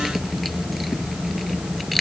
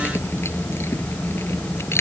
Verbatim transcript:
(no speech)